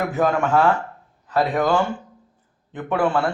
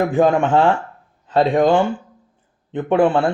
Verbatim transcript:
భ్యో నమః. హరి ఓం. ఇప్పుడు మనం